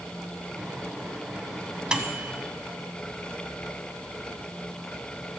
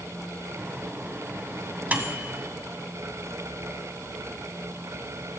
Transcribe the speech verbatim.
(no speech)